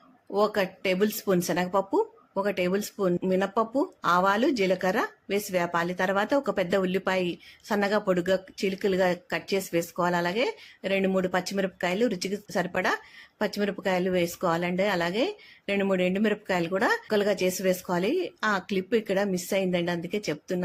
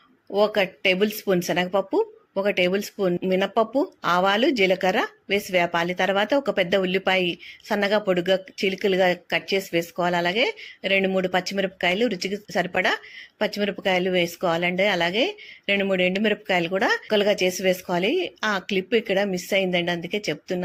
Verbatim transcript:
ఒక table spoon శనగపప్పు, ఒక టేబుల్ స్పూన్ మినపప్పు, ఆవాలు, జీలకర్ర వేసి వేపాలి. తర్వాత ఒక పెద్ద ఉల్లిపాయ సన్నగా పొడుగా చిలుకలుగా కట్ చేసి వేసుకోవాలి. అలాగే రెండు మూడు పచ్చిమిరపకాయలు, రుచికి సరిపడా పచ్చిమిరపకాయలు వేసుకోవాలండి. అలాగే రెండు మూడు ఎండుమిరపకాయలు కూడా ముక్కలుగా చేసి వేసుకోవాలి. ఆ క్లిప్ ఇక్కడ మిస్ అయిందండి, అందుకే చెప్తున్నా.